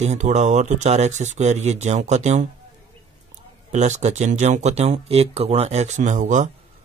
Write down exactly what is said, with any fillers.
करते हैं थोड़ा और, तो चार एक्स स्क्वायर ये ज्यों का त्यों प्लस का चिन्ह ज्यों का त्यों, एक का गुणा एक्स में होगा